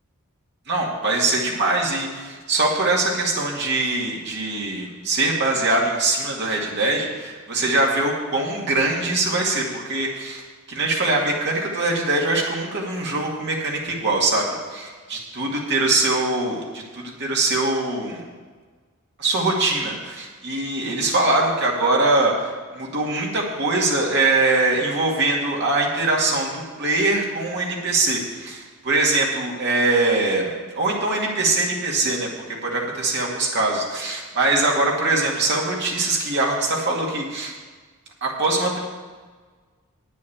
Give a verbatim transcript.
Não, vai ser demais. E só por essa questão de, de ser baseado em cima do Red Dead, você já vê o quão grande isso vai ser. Porque, que nem eu te falei, a mecânica do Red Dead eu acho que eu nunca vi um jogo com mecânica igual, sabe? De tudo ter o seu. De tudo ter o seu. A sua rotina. E eles falaram que agora mudou muita coisa é, envolvendo a interação do player com o N P C. Por exemplo, é, ou então N P C N P C, né? Porque pode acontecer em alguns casos. Mas agora, por exemplo, são notícias que a Rockstar falou que após uma